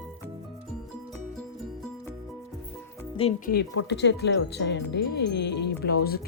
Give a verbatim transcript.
దీనికి పొట్టి చేతులే వచ్చాయండి ఈ బ్లౌజ్కి.